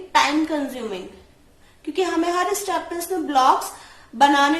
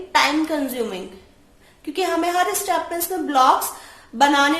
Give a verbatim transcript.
time consuming, क्योंकि हमें हर step पे इसमें ब्लॉक्स बनाने